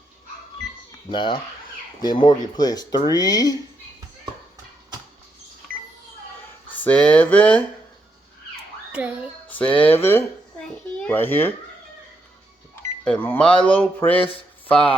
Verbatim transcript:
Now, then Morgan puts three, seven, three. seven, right here. Right here. And Milo press five.